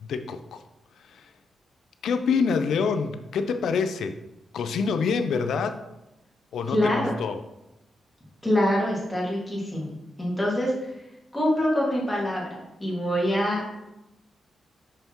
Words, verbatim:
de coco. ¿Qué opinas, León? ¿Qué te parece? Cocino bien, ¿verdad? ¿O no te Claro, gustó? claro, está riquísimo. Entonces, cumplo con mi palabra y voy a